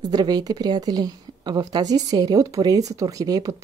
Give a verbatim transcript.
Здравейте, приятели! В тази серия от поредицата орхидеи под